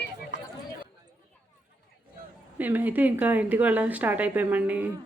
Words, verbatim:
మేమైతే ఇంకా ఇంటికి వెళ్ళడానికి స్టార్ట్ అయిపోయామండి.